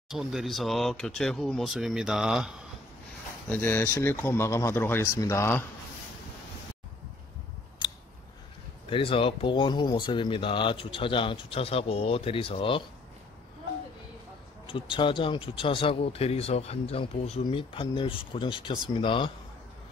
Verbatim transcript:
손대리석 교체 후 모습입니다. 이제 실리콘 마감하도록 하겠습니다. 대리석 복원 후 모습입니다. 주차장 주차사고 대리석, 주차장 주차사고 대리석 한 장 보수 및 판넬 고정시켰습니다.